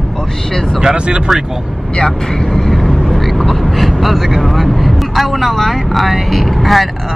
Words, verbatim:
Oh, shizzle. Gotta see the prequel. Yeah. Prequel. That was a good one. I will not lie. I had a